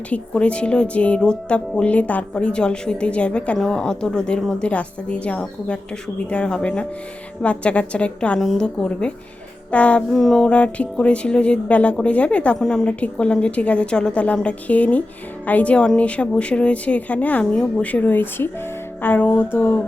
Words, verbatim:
ঠিক করেছিল যে রোদটা পড়লে তারপরেই জল সইতে যাবে, কেন অত রোদের মধ্যে রাস্তা দিয়ে যাওয়া খুব একটা সুবিধার হবে না, বাচ্চা কাচ্চারা একটু আনন্দ করবে। তা ওরা ঠিক করেছিল যে বেলা করে যাবে, তখন আমরা ঠিক করলাম যে ঠিক আছে চলো তাহলে আমরা খেয়ে নিই। আর এই যে অন্বেষা বসে রয়েছে এখানে, আমিও বসে রয়েছি, আর ও তো